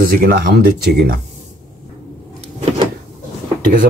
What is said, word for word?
কিনা হাম দিচ্ছে কিনা। ঠিক আছে